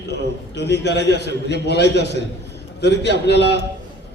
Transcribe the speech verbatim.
tuning करायची असेल म्हणजे बोलायचं असेल तरी ती आपल्याला